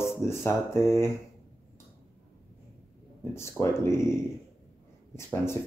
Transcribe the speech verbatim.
The satay, it's quite expensive.